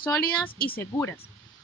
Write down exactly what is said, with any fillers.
sólidas y seguras.